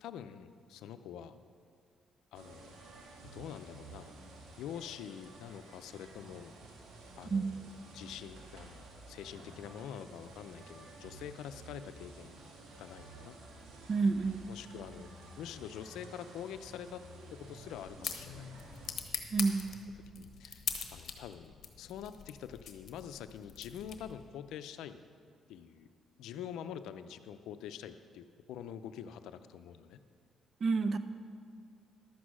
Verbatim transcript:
多分その子はあのどうなんだろうな、容姿なのかそれともあの自信な精神的なものなのかわかんないけど、女性から好かれた経験がないのかな、うんうん、もしくはあのむしろ女性から攻撃されたってことすらあるかもしれない、うん、あの多分そうなってきた時にまず先に自分を多分肯定したいっていう、自分を守るために自分を肯定したいっていう心の動きが働くと思うのね。うん、